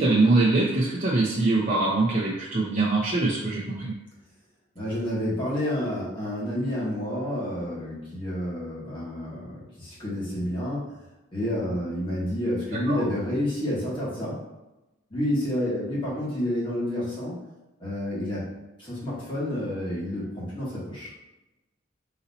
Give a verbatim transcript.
Tu avais demandé de l'aide, qu'est-ce que tu avais essayé auparavant qui avait plutôt bien marché de ce que j'ai compris? Bah, j'en avais parlé à à un ami à moi, heu, qui, heu, bah, qui s'y connaissait bien et heu, il m'a dit, heu parce que lui, il D'accord. avait réussi à sortir de ça. Lui, c'est lui par contre, il est dans l'autre versant, heu, il a son smartphone, heu, il le prend plus dans sa poche.